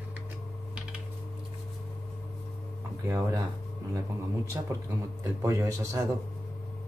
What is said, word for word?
Aunque ahora no le pongo mucha porque como el pollo es asado,